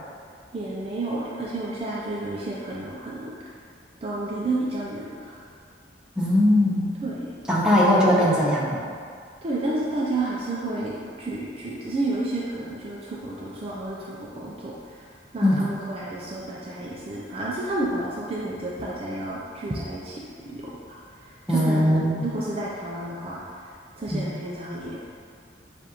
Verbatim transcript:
也没有，而且我现在就有一些朋友可能都离得比较远了。嗯，对。长大以后就会变这样。对，但是大家还是会聚一聚，只是有一些可能就是出国读书或者出国工作，那他们回来的时候，大家也是，反而是他们回来的时候变成一个大家要聚在一起的理由吧。就是如果是在台湾的话，这些人平常也